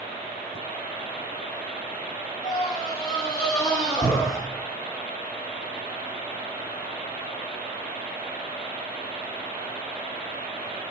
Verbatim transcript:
(no speech)